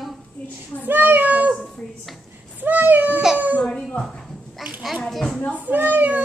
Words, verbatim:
Each time Smile! You close the freezer. Smile! Marty, look. I had his milk.